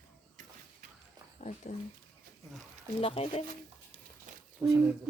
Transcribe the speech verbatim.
Ito. Ang laki din. Mm.